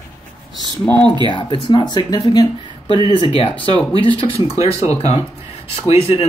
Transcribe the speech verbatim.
Small gap. It's not significant, but it is a gap. So we just took some clear silicone, squeezed it in